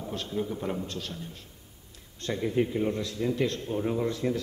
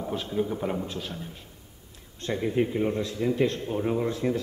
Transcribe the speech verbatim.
pues creo que para muchos años. O sea, quiere decir que los residentes o nuevos residentes